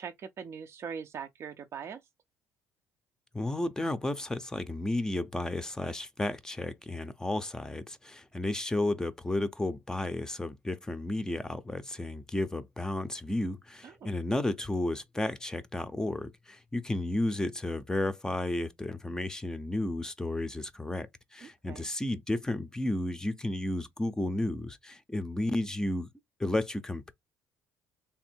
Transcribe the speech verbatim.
Check if a news story is accurate or biased. Well, there are websites like Media Bias slash Fact Check and All Sides, and they show the political bias of different media outlets and give a balanced view. And Oh, another tool is fact check dot org. You can use it to verify if the information in news stories is correct. And to okay. see different views, you can use Google News. It leads you, it lets you compare